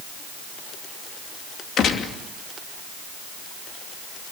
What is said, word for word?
(no speech)